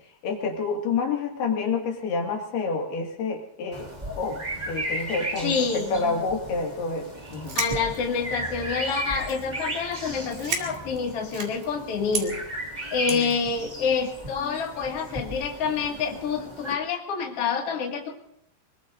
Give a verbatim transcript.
Este, tú, tú manejas también lo que se llama S E O, S E O, que tiene que ver con respecto a la Sí, búsqueda y todo eso. Ujú. a la segmentación y a la, esa es parte de la segmentación y la optimización del contenido. Eh, esto lo puedes hacer directamente. Tú, tú me habías comentado también que tú